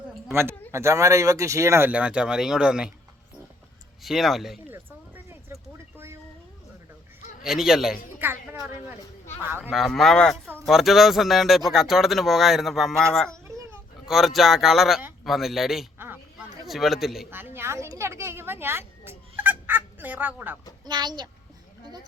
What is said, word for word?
മച്ചാമാരെ ഇവക്ക് ക്ഷീണമല്ലേ മച്ചാമാരെ? ഇങ്ങോട്ട് വന്നേ. ക്ഷീണമല്ലേ? എനിക്കല്ലേ? അമ്മാവ കുറച്ച് ദിവസം നീണ്ട ഇപ്പൊ കച്ചവടത്തിന് പോകായിരുന്നു. അപ്പൊ അമ്മാവ കുറച്ച് ആ കളറ് വന്നില്ല അടി, വെളുത്തില്ലേ?